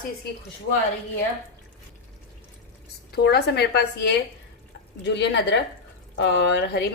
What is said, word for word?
इसकी खुशबू आ रही है। थोड़ा सा मेरे पास ये जूलियन अदरक और हरी